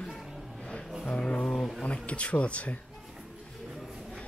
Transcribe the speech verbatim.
আরো অনেক কিছু আছে।